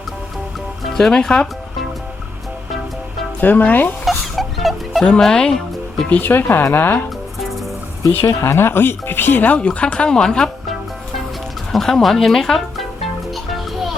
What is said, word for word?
เจอไหมครับเจอไหมเจอไหมพี่พี่ช่วยหานะพี่ช่วยหานะเอ้ยพี่พี่แล้วอยู่ข้างๆหมอนครับข้างๆหมอนเห็นไหมครับ